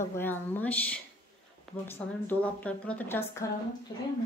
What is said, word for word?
Boyanmış. Bu sanırım dolaplar. Burada biraz karanlık duruyor ama